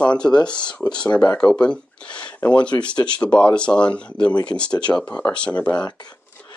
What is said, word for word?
onto this with center back open. And once we've stitched the bodice on, then we can stitch up our center back.